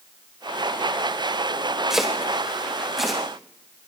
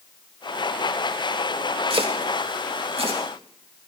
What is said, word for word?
(no speech)